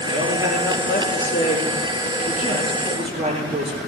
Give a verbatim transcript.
Well, we had enough left to say, we just put this writing goes